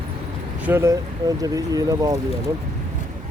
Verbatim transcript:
Şöyle önce bir iğne bağlayalım.